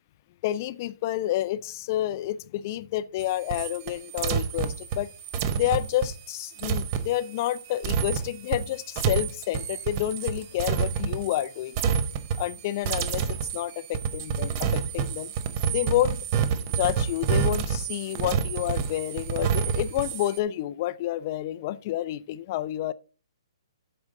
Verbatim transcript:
Delhi people, uh, it's uh, it's believed that they are arrogant or egoistic, but they are just they are not uh, egoistic. They are just self-centered. They don't really care what you are doing until and unless it's not affecting them. Affecting them, they won't judge you. They won't see what you are wearing, or it, it won't bother you what you are wearing, what you are eating, how you are